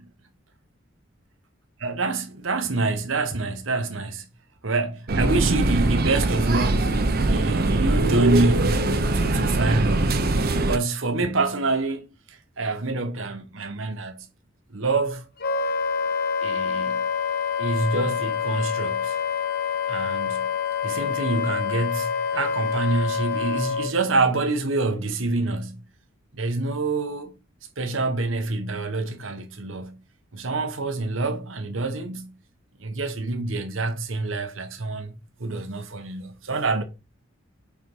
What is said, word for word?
Uh, that's that's nice. That's nice. That's nice. Well, I wish you the, the best of luck in your, in your journey to, to find love. Because for me personally, I have made up that, my mind that love i- is just a construct, and the same thing you can get, that companionship is it's just our body's way of deceiving us. There is no special benefit biologically to love. If someone falls in love and it doesn't, you just will live the exact same life like someone who does not fall in love. Someone that